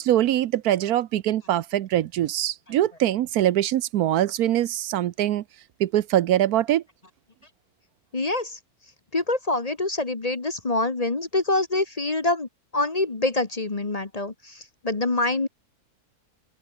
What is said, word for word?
Slowly, the pressure of being perfect reduces. Do you think celebration small win is something people forget about it? Yes, people forget to celebrate the small wins because they feel the only big achievement matter. But the mind